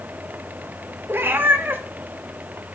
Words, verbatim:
(no speech)